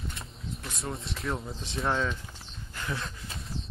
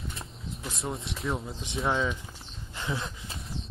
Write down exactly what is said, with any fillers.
possono metri quilômetros já é